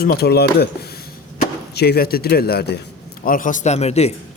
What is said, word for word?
motorlardır. Keyfiyyətli direllərdir. Arxası dəmirdir.